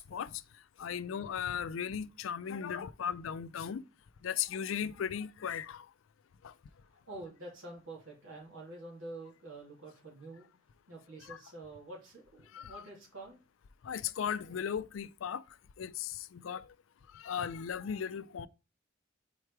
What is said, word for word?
spots. I know a really charming little park downtown that's usually pretty quiet. Oh, that sounds perfect. I'm always on the uh, lookout for new, you know, places. Uh, what's what it's called? Uh, It's called Willow Creek Park. It's got a lovely little pond